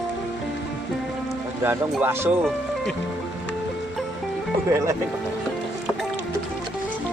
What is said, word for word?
Gandong waso. Oke lah.